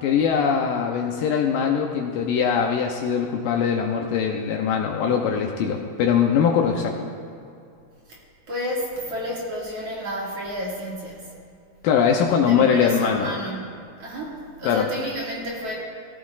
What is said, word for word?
Quería vencer al malo que en teoría había sido el culpable de la muerte del hermano o algo por el estilo, pero no me acuerdo exacto. Pues fue la explosión en la feria de ciencias. Claro, eso es cuando De muere el muere su hermano. hermano. Ajá. O Claro. sea, técnicamente fue